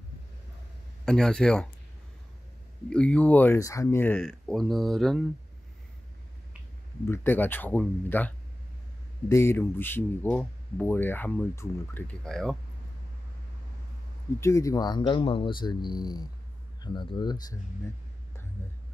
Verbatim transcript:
안녕하세요. 유월 삼일 오늘은 물때가 조금입니다. 내일은 무심이고 모레 한물 두물 그렇게 가요. 이쪽에 지금 안강망어선이 하나 둘 셋 넷